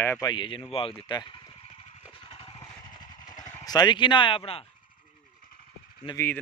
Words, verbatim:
है भाई है जिन्होंने भाग दिता है। साजी की ना आया अपना नवीद।